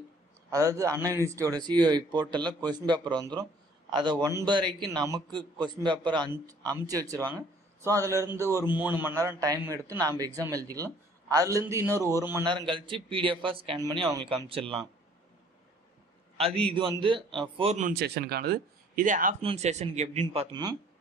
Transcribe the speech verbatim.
அதாவது அண்ணா யூனிவர்சிட்டியோட சிஓ போர்ட்டலில் question paper வந்துடும். அதை ஒன்பதரைக்கு நமக்கு கொஸ்டின் பேப்பர் அனுப்பிச்சு அமுச்சு வச்சுருவாங்க. ஸோ அதுலேருந்து ஒரு மூணு மணி நேரம் டைம் எடுத்து நாம் எக்ஸாம் எழுதிக்கலாம். அதுலேருந்து இன்னொரு ஒரு மணி நேரம் கழித்து பிடிஎஃபாக ஸ்கேன் பண்ணி அவங்களுக்கு அனுப்பிச்சிடலாம். அது இது வந்து ஃபோர் நூன் செஷனுக்கானது. இதே ஆஃப்டர்நூன் செஷனுக்கு எப்படின்னு பார்த்தோம்னா